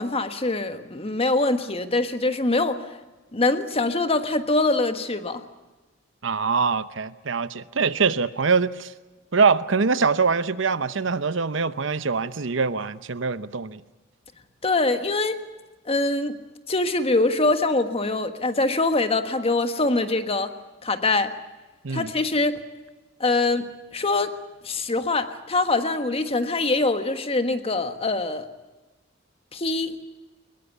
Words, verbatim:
想法是没有问题的，但是就是没有能享受到太多的乐趣吧。啊，OK，了解。对，确实，朋友不知道，可能跟小时候玩游戏不一样吧。现在很多时候没有朋友一起玩，自己一个人玩，其实没有什么动力。对，因为嗯，就是比如说像我朋友，呃，再说回到他给我送的这个卡带，他其嗯实，呃，说实话，他好像武力全开也有就是那个呃 P